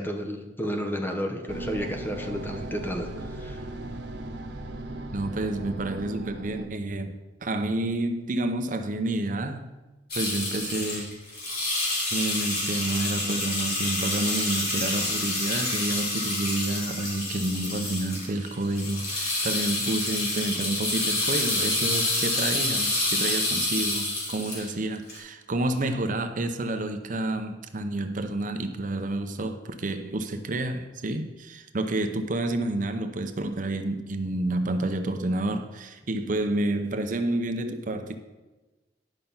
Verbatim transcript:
todo el, todo el ordenador y con eso había que hacer absolutamente todo. No, pues me parece súper bien. Eh, a mí, digamos, así en mi edad, pues yo empecé en el tema de la programación pasándome en lo que era la publicidad, que digamos que yo llegué a que el mundo al final del código, también puse a implementar un poquito el código. Eso, ¿qué traía? ¿Qué traía consigo? ¿Cómo se hacía? ¿Cómo os mejora eso la lógica a nivel personal? Y pues la verdad me gustó, porque usted crea, ¿sí? Lo que tú puedas imaginar lo puedes colocar ahí en, en la pantalla de tu ordenador. Y pues me parece muy bien de tu parte